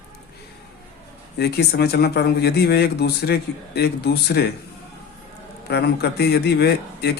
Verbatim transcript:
एक ही समय चलना प्रारंभ, यदि वे एक दूसरे की एक दूसरे प्रारंभ करती है, यदि वे एक